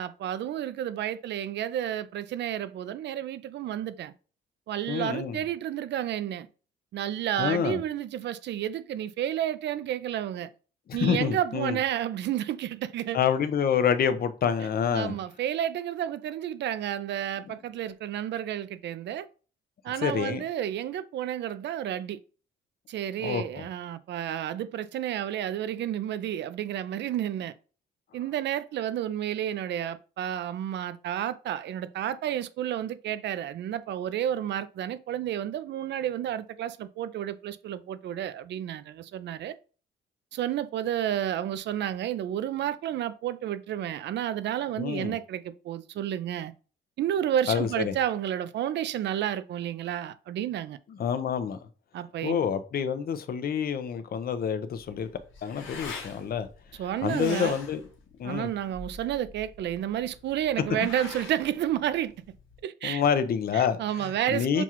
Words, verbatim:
அப்ப அதுவும் இருக்குது பயத்துல. எங்கேயாவது பிரச்சனை ஆயிற போதுன்னு நேரா வீட்டுக்கும் வந்துட்டேன். ம், எல்லாரும் ம். தேடிட்டு இருந்திருக்காங்க என்ன. நல்லா அடி ஆ. விழுந்துச்சு ஃபர்ஸ்ட்டு. எதுக்கு நீ ஃபெயில் ஆயிட்டியான்னு கேட்கல அவங்க. "நீ எங்க போன?" ம். அப்படின்னு தான் கேட்டாங்க. அப்படின்னு ஒரு அடிய போட்டாங்க. ஆ. ஆமா. ஃபெயில் ஆயிட்டேங்கிறத அவங்க தெரிஞ்சுக்கிட்டாங்க. அந்த பக்கத்துல இருக்கிற நண்பர்கள் கிட்டேருந்து. ஆனா சரி. வந்து எங்க போனேங்கிறது தான் ஒரு அடி. சரி, ஓஹோ! அ அப்ப அது பிரச்சனை ஆவலயே, அதுவரைக்கும் நிம்மதி அப்படிங்கிற மாரி நின்னேன். இந்த நேரத்துல வந்து உண்மையிலேயே என்னுடைய அப்பா, அம்மா, தாத்தா என்னோட தாத்தா என் ஸ்கூல்ல வந்து கேட்டாரு. "என்னப்பா ஒரே ஒரு மார்க் தானே, குழந்தைய வந்து முன்னாடி வந்து அடுத்த கிளாஸ்ல போட்டு விடு. பிளஸ் டூல போட்டு விடு" அப்படின்னாரு சொன்னாரு. சொன்னபோது அவங்க சொன்னாங்க, "இந்த ஒரு மார்க்ல நான் போட்டு விட்டுருவேன். ஆனா அதனால வந்து என்ன ம். கிடைக்க போகுது சொல்லுங்க? இன்னொரு அது வருஷம் சரி. படிச்சா அவங்களோட ஃபவுண்டேஷன் நல்லா இருக்கும் இல்லைங்களா?" அப்படின்னாங்க. ஆமாமா. அப்ப ஓ! அப்படி வந்து சொல்லி உங்களுக்கு வந்து அத எடுத்து சொல்லியிருக்காங்கன்னா பெரிய விஷயம்ல. அந்த சொன்னாங்க. இதுல வந்து ஆனா ம். நாங்க அவங்க சொன்னத கேட்கல. இந்த மாரி ஸ்கூலே எனக்கு வேண்டான்னு சொல்லிட்டு அங்கேருந்து மாறிட்டேன். மாறிட்டீங்களா? ஆமா. வேற நீ ஸ்கூல்